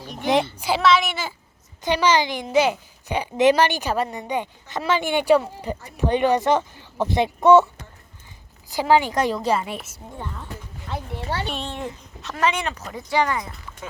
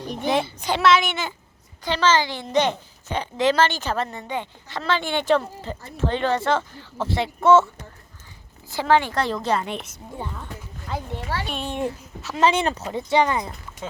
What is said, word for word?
이제 세 마리는 세 마리인데 세, 네 마리 잡았는데 한 마리는 좀 벌려서 없앴고 세 마리가 여기 안에 있습니다. 아니 네 마리 한 마리는 버렸잖아요.